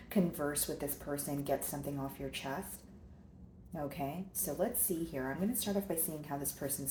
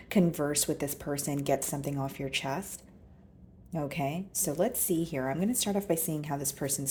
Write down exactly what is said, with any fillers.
converse with this person, get something off your chest. Okay, so let's see here. I'm going to start off by seeing how this person's